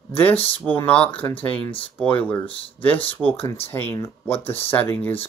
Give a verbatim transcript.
This will not contain spoilers. This will contain what the setting is